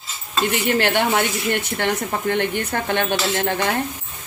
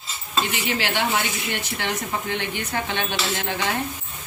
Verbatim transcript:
ये देखिए मैदा हमारी कितनी अच्छी तरह से पकने लगी है, इसका कलर बदलने लगा है।